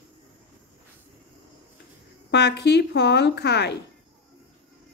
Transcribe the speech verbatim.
পাখি ফল খায়।